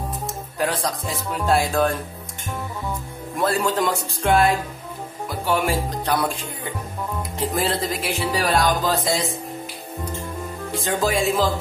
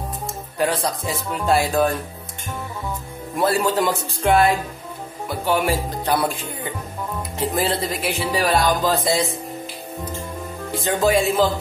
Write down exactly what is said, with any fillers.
Pero successful tayo doon. Huwag mo kalimutan mag-subscribe, mag-comment, at mag-share. Hit mo yung notification bell, wala akong boses. It's your boy Alimog.